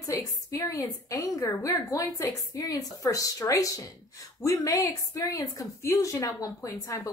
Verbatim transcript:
to experience anger. We're going to experience frustration. We may experience confusion at one point in time, but